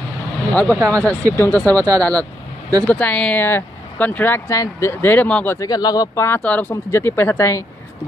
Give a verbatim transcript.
अर्को ठाउँमा सिफ्ट हुन्छ सर्वोच्च अदालत, त्यसको चाहिँ कन्ट्र्याक्ट चाहिँ धेरै महँगो छ क्या, लगभग पाँच अरबसम्म जति पैसा चाहिँ